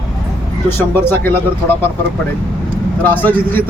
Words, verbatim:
तो शंभरचा केला तर थोडाफार फरक पडेल. तर असं जिथे जिथे